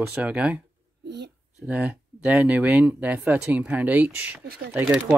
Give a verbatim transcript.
or so ago. Yep. So they're they're new in. They're thirteen pound each. They go quite